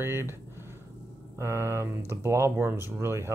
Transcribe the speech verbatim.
Um, the blobworms really help.